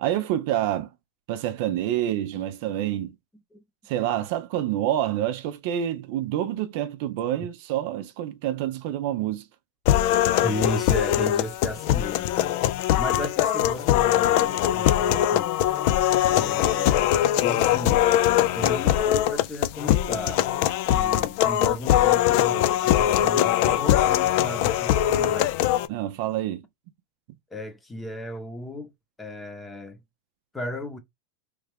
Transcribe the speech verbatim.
Aí eu fui pra, pra sertanejo, mas também, sei lá, sabe quando no orna? Eu acho que eu fiquei o dobro do tempo do banho só escolhe- tentando escolher uma música. Ixi, é, tem dias que é assim mesmo. Mas acho que assim, gosto muito também, eu já tinha comentado. Então, Não, fala aí. é que é o é, Pharrell